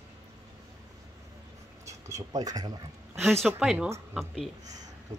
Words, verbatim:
ちょっとしょっぱいかやな。しょっぱいの？ハッピー。ちょっ